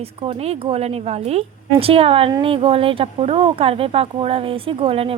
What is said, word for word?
తీసుకొని గోలనివ్వాలి. మంచిగా అవన్నీ గోలేటప్పుడు కరివేపాకు కూడా వేసి గోలని